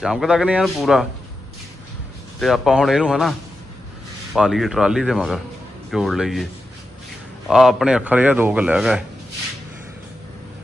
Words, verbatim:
ਚਮਕਦਾ ਕਿ ਨਹੀਂ ਯਾਰ ਪੂਰਾ। ਤੇ ਆਪਾਂ ਹੁਣ ਇਹਨੂੰ ਹਨਾ ਪਾ ਲਈਏ ਟਰਾਲੀ ਦੇ ਮਗਰ ਜੋੜ ਲਈਏ। ਆ ਆਪਣੇ ਅੱਖਰ ਇਹ ਦੋ ਕੁ ਲੈ ਗਏ।